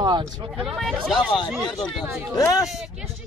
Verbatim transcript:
Dawaj, pierdol ten. Raz!